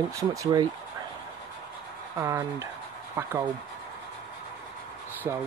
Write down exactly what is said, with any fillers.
something to eat and back home. So